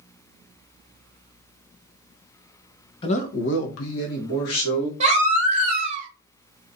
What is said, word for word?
And it will be any more so